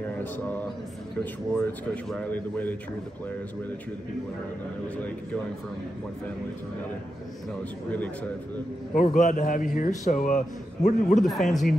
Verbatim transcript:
I saw Coach Schwartz, Coach Riley, the way they treated the players, the way they treated the people around them. It was like going from one family to another, and I was really excited for that. Well, we're glad to have you here. So uh, what, what do the fans need